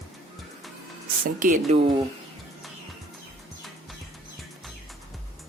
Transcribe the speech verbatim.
สังเกตดู